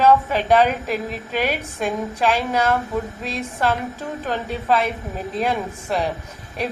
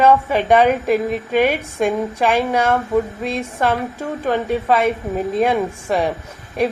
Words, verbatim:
of adult illiterates in China would be some two hundred twenty-five million. If